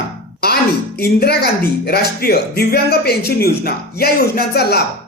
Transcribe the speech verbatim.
आणि इंदिरा गांधी राष्ट्रीय दिव्यांग पेन्शन योजना या योजनांचा लाभ